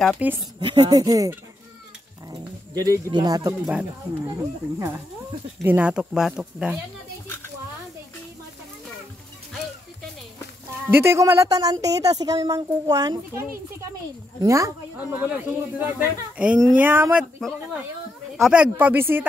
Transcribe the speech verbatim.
kapis. Jadi binatok-batok. Binatok-batok dah. Dito ko malatan ante ta si kami mangkukuan. Si kami, si kami. Nya? Enya mat. Apa pabisita